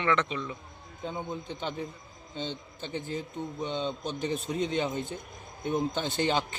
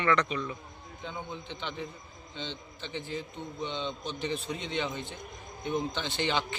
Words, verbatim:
মামলাটা করলো কেন বলতে তাদের তাকে যেহেতু পদ থেকে সরিয়ে দেওয়া হয়েছে এবং তা সেই আক্ষেপ